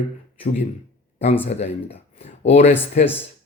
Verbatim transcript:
죽인 당사자입니다. 오레스테스